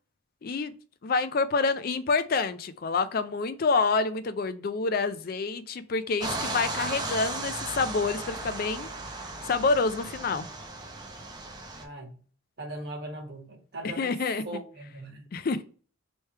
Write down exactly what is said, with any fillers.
E vai incorporando. E importante, coloca muito óleo, muita gordura, azeite, porque é isso que vai carregando esses sabores para ficar bem saboroso no final. Ai, tá dando água na boca. Tá dando fogo agora.